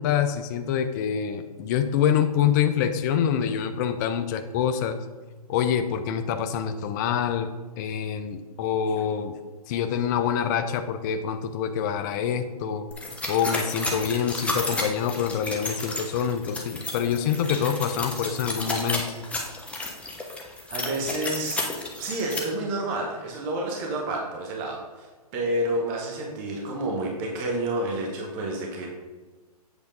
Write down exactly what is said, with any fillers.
Sí siento de que yo estuve en un punto de inflexión donde yo me preguntaba muchas cosas. Oye, ¿por qué me está pasando esto mal? Eh, o si yo tenía una buena racha, ¿por qué de pronto tuve que bajar a esto? O me siento bien, me siento acompañado, pero en realidad me siento solo. Entonces, pero yo siento que todos pasamos por eso en algún momento. A veces, sí, esto es muy normal, eso es lo bueno, es que es normal por ese lado, pero me hace sentir como muy pequeño el hecho pues de que